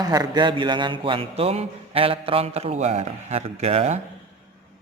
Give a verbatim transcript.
Harga bilangan kuantum elektron terluar. Harga